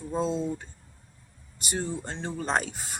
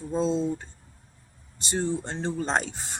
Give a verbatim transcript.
road to a new life.